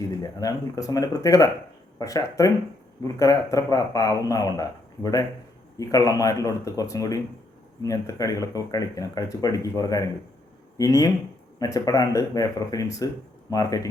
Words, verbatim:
ചെയ്തില്ല. അതാണ് ദുൽഖർ സൽമാൻ്റെ പ്രത്യേകത. പക്ഷേ അത്രയും ദുൽഖറെ അത്ര പാവുന്നാവണ്ട. ഇവിടെ ഈ കള്ളന്മാരിലോടുത്ത് കുറച്ചും കൂടി ഇങ്ങനത്തെ കളികളൊക്കെ കളിക്കണം, കളിച്ച് പഠിക്കുക കുറേ കാര്യങ്ങൾ. ഇനിയും മെച്ചപ്പെടാണ്ട് വേഫർ ഫിലിംസ് മാർക്കറ്റിംഗ്